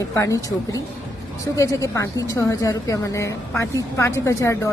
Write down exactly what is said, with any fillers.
પાણી છોકરી શું કહે છે કે પાંચથી છ હજાર રૂપિયા મને પાંચ પાંચ એક હજાર ડોલર